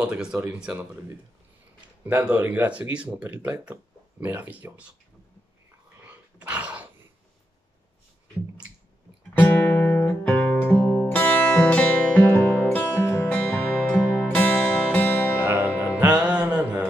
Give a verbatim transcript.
volta che sto riniziando a fare il video. Intanto ringrazio Gizmo per il plettro, meraviglioso. Ah. Na, na, na, na, na.